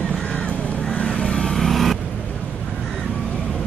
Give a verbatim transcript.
(no speech)